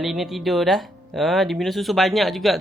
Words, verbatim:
Kali ni tidur dah. Ha, dia minum susu banyak juga.